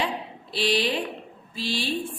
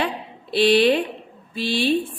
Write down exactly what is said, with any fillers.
A B